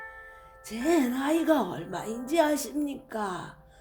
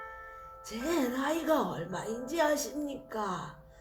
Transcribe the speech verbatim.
제 나이가 얼마인지 아십니까?